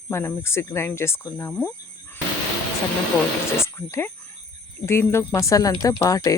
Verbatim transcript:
మనం mixie grind చేసుకున్నాము సన్న పౌడర్ చేసుకుంటే దీనిలో మసాలా అంతా బాగా